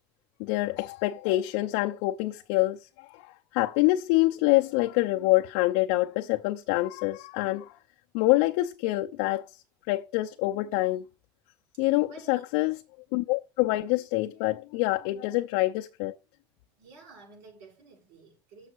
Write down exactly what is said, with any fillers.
their expectations, and coping skills. Happiness seems less like a reward handed out by circumstances and more like a skill that's practiced over time. You know, success might provide the stage, but yeah, it doesn't write the script. Yeah, I mean, like, definitely. Great